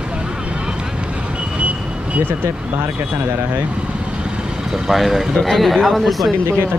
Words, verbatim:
ये सकते बाहर कैसा नज़ारा है। तो फुल क्वांटिटी देखिए